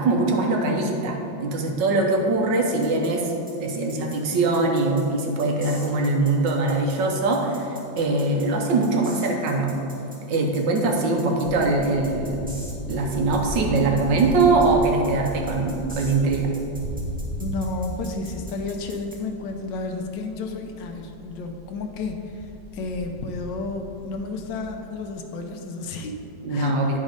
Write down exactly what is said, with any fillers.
como mucho más localista. Entonces todo lo que ocurre, si bien es de ciencia ficción y, y se puede quedar como en el mundo maravilloso, eh, lo hace mucho más cercano. Eh, ¿Te cuento así un poquito el, el, la sinopsis del argumento o querés quedarte con, con la intriga? No, pues sí, sí estaría chévere que me cuentes. La verdad es que yo soy, a ver, yo como que eh, puedo, no me gustan los spoilers, eso sí. No, obvio.